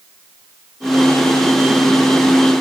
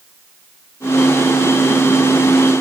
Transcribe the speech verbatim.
(no speech)